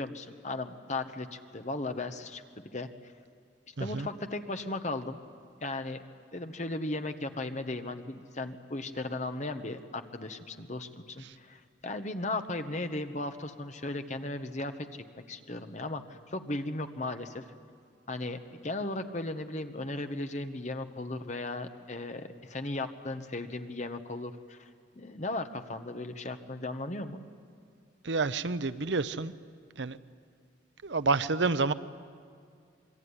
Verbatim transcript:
biliyor musun? Hanım tatile çıktı. Vallahi bensiz çıktı bir de. Hı İşte hı. mutfakta tek başıma kaldım. Yani dedim şöyle bir yemek yapayım edeyim. Hani bir- sen bu işlerden anlayan bir arkadaşımsın, dostumsun. Yani bir ne yapayım ne edeyim bu hafta sonu şöyle kendime bir ziyafet çekmek istiyorum ya ama çok bilgim yok maalesef. Hani genel olarak böyle ne bileyim önerebileceğim bir yemek olur veya e, senin yaptığın sevdiğin bir yemek olur. E, Ne var kafanda böyle bir şey aklına canlanıyor mu? Ya şimdi biliyorsun yani başladığım zaman